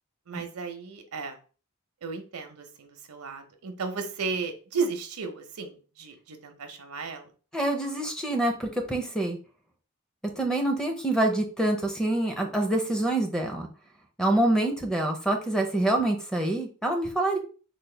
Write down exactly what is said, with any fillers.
Mas aí é, eu entendo, assim, do seu lado. Então você desistiu, assim, de de tentar chamar ela? É, eu desisti, né, porque eu pensei: "Eu também não tenho que invadir tanto, assim, a as decisões dela. É o momento dela, se ela quisesse realmente sair, ela me falaria".